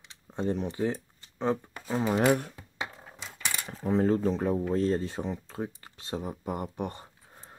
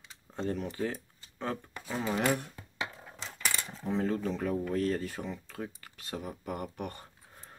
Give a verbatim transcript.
à démonter. Hop, on enlève. On met l'autre, donc là vous voyez il y a différents trucs. Puis ça va par rapport